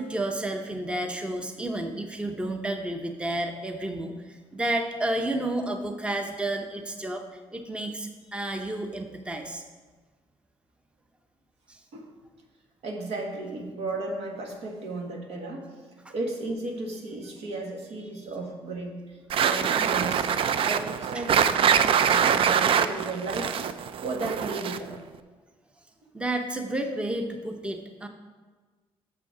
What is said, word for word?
put yourself in their shoes even if you don't agree with their every move. That uh, you know a book has done its job, it makes uh, you empathize. Exactly, it broadened my perspective on that era. It's easy to see history as a series of great uh, events, but it's like witnessing someone else's life more than living them. That's a great way to put it. Uh,